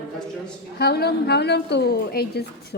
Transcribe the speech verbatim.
Questions? How long? How long to adjust?